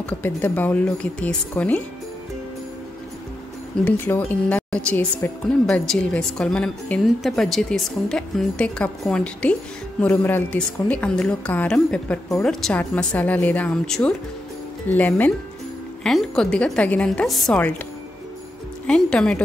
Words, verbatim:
ఒక పెద్ద బౌల్లోకి తీసుకొని దీంట్లో ఇందాక చేసి పెట్టుకున్న బజ్జీలు వేసుకోవాలి. మనం ఎంత బజ్జీ తీసుకుంటే అంతే కప్ క్వాంటిటీ మురుమురాలు తీసుకోండి. అందులో కారం, పెప్పర్ పౌడర్, చాట్ మసాలా లేదా ఆమ్చూర్, లెమన్ అండ్ కొద్దిగా తగినంత సాల్ట్ అండ్ టొమాటో